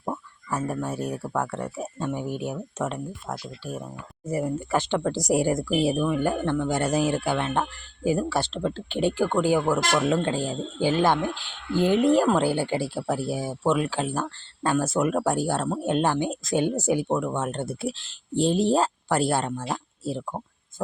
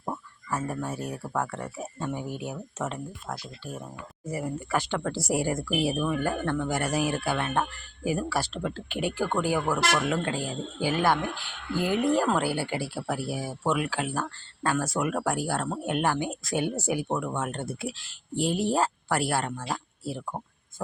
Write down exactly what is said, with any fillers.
இப்போது அந்த மாதிரி இருக்குது பார்க்குறதுக்கு. நம்ம வீடியோவை தொடர்ந்து பார்த்துக்கிட்டே இருங்க. இதை வந்து கஷ்டப்பட்டு செய்கிறதுக்கும் எதுவும் இல்லை, நம்ம விரதம் இருக்க வேண்டாம், எதுவும் கஷ்டப்பட்டு கிடைக்கக்கூடிய ஒரு பொருளும் கிடையாது. எல்லாமே எளிய முறையில் கிடைக்க பரிய பொருட்கள் தான். நம்ம சொல்கிற பரிகாரமும் எல்லாமே செல்வ செழிப்போடு வாழ்கிறதுக்கு எளிய பரிகாரமாக தான் இருக்கும்.